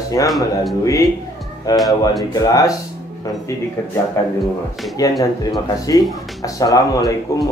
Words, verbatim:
melalui uh, wali kelas nanti dikerjakan di rumah. Sekian dan terima kasih. Assalamualaikum